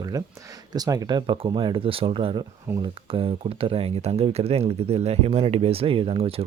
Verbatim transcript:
சொல்லல. கிருஷ்ணா கிட்ட பக்குவமாக எடுத்து சொல்கிறாரு, உங்களுக்கு கொடுத்துட்றேன், இங்கே தங்க வைக்கிறதே எங்களுக்கு இது இல்லை, ஹியூமனிட்டி பேஸில் இது தங்க வச்சுருக்கோம்